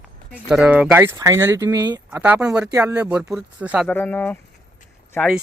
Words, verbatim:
तर guys finally तुम्ही आता आपण वरती आलेलो आहे, भरपूर साधारण चाळीस